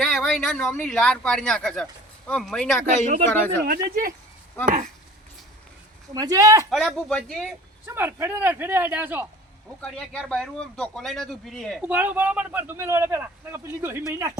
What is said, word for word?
તે ભાઈ ના નોમની લાર પાડી નાખે છે ઓ મહિના કઈ એમ કરે છે મજે અરે ભૂપતજી શું માર ફેડે ફેડે આડ્યા છો હું કરીએ ક્યાર બહાર હું ધોકો લઈને તું ફીરી હે ઉભાળો ઉભાળો મને પર તમે લોડે પેલા નકા પેલી ગો હી મહિના